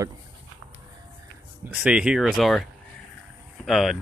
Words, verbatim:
Let's see, here is our uh,